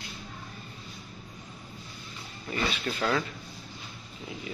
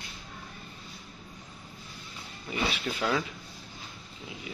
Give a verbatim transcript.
Есть коэффициент.